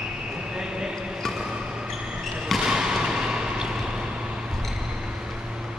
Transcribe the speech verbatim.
(no speech)